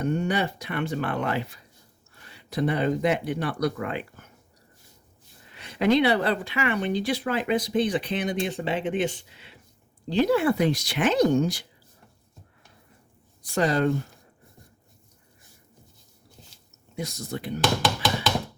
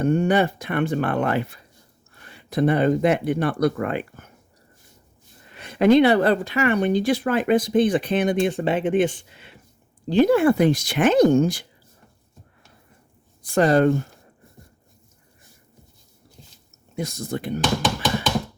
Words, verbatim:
enough times in my life to know that did not look right. And you know, over time, when you just write recipes, a can of this, a bag of this, you know how things change. So, this is looking